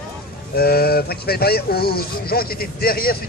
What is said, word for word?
Euh, enfin, qu'il fallait parler aux gens qui étaient derrière celui